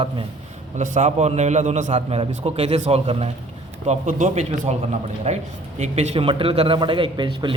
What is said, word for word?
साथ में, मतलब सांप और नेवला दोनों साथ में। अब इसको कैसे सॉल्व करना है, तो आपको दो पेज पे सॉल्व करना पड़ेगा, राइट। एक पेज पे मटेरियल करना पड़ेगा, एक पेज पे